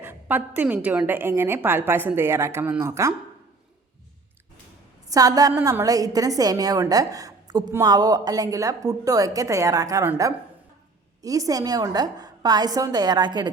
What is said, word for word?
പത്ത് മിനിറ്റ് കൊണ്ട് എങ്ങനെ പാൽപ്പായസം തയ്യാറാക്കാമെന്ന് നോക്കാം. സാധാരണ നമ്മൾ ഇത്തരം സേമിയ കൊണ്ട് ഉപ്പുമാവോ അല്ലെങ്കിൽ പുട്ടോ ഒക്കെ തയ്യാറാക്കാറുണ്ട്. ഈ സേമിയ കൊണ്ട് പായസവും തയ്യാറാക്കി എടുക്കാം.